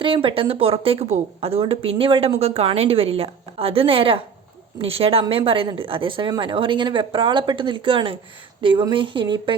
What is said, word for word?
എത്രയും പെട്ടെന്ന് പുറത്തേക്ക് പോകും. അതുകൊണ്ട് പിന്നെ ഇവളുടെ മുഖം കാണേണ്ടി വരില്ല. അത് നേരാ, നിഷയുടെ അമ്മയും പറയുന്നുണ്ട്. അതേസമയം മനോഹർ ഇങ്ങനെ വെപ്രാളപ്പെട്ട് നിൽക്കുകയാണ്. ദൈവമേ, ഇനിയിപ്പം